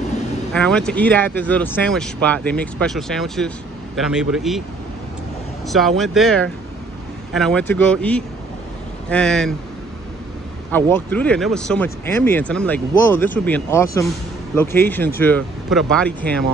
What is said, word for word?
And I went to eat at this little sandwich spot. They make special sandwiches that I'm able to eat. So I went there and I went to go eat, and I walked through there and there was so much ambience, and I'm like, whoa, this would be an awesome location to put a body cam on.